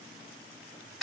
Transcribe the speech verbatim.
(no speech)